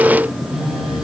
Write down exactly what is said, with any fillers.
(no speech)